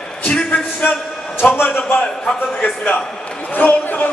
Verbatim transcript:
기립해 주시면 정말 정말 감사드리겠습니다. 그